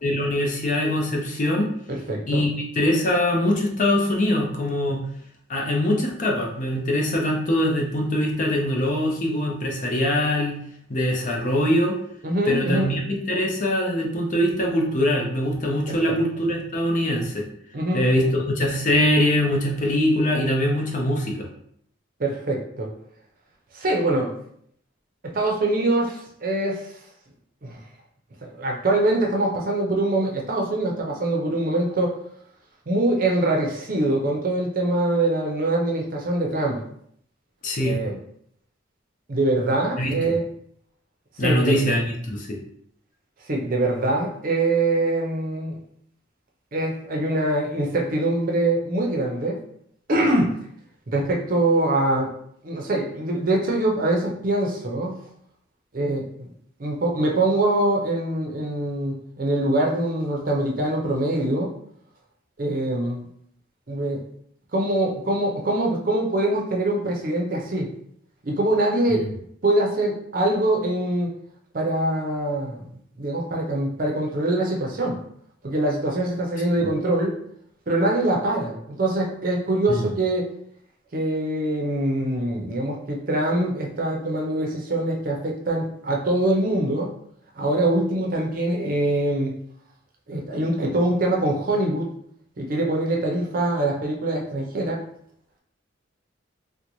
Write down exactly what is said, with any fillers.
de la Universidad de Concepción y Perfecto. me interesa mucho Estados Unidos, como a- en muchas capas. Me interesa tanto desde el punto de vista tecnológico, empresarial, de desarrollo, Ujú, pero ujú. también me interesa desde el punto de vista cultural. Me gusta mucho la Perfecto. cultura estadounidense. He Ujú. visto muchas series, muchas películas y también mucha música. Perfecto. Sí, bueno, Estados Unidos es... o sea, actualmente estamos pasando por un momento, Estados Unidos está pasando por un momento muy enrarecido con todo el tema de la nueva administración de Trump. Sí, Eh, de he verdad, visto. eh, La sí, noticia he de, visto, sí. sí, de verdad, eh, eh, hay una incertidumbre muy grande respecto a, no sé, de, de hecho yo a veces pienso, eh, un po- me pongo en, en- en el lugar de un norteamericano promedio, eh, me- ¿cómo, cómo, cómo, cómo podemos tener un presidente así? Y cómo nadie Mm. puede hacer algo en- para, digamos, para, cam- para controlar la situación, porque la situación se está saliendo de Sí. control, pero nadie la para. Entonces es curioso Mm. que, que, mm, digamos, que Trump está tomando decisiones que afectan a todo el mundo. Ahora último también, eh, eh, hay, un- hay todo un tema con Hollywood que quiere ponerle tarifa a las películas extranjeras.